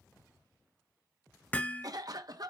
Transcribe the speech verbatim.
(no speech)